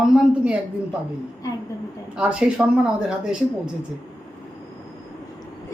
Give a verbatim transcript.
সম্মান তুমি একদিন পাবে, আর সেই সম্মান আমাদের হাতে এসে পৌঁছেছে।